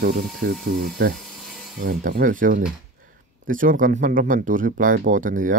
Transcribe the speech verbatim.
turun thil tu te an tak mel cheu ni ti chuan kan hman ro hman tur hi plyboard ani a.